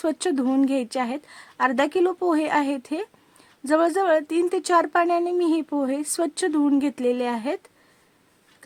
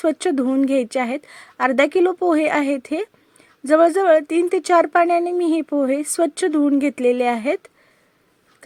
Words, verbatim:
स्वच्छ धुवून घ्यायचे आहेत. अर्धा किलो पोहे आहेत हे. जवळजवळ तीन ते चार पाण्याने मी हे पोहे स्वच्छ धुवून घेतलेले आहेत.